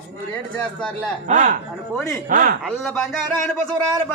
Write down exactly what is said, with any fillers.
మీరేంటి చేస్తారులే అనుకోని అల్ల బంగారాన్ని పసురాలు